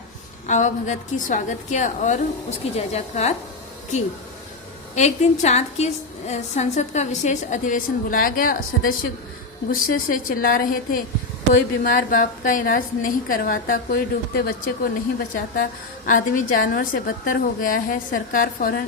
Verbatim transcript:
आवा भगत की स्वागत किया और उसकी जय जयकार की। एक दिन चांद की संसद का विशेष अधिवेशन बुलाया गया। सदस्य गुस्से से चिल्ला रहे थे, कोई बीमार बाप का इलाज नहीं करवाता, कोई डूबते बच्चे को नहीं बचाता, आदमी जानवर से बदतर हो गया है, सरकार फौरन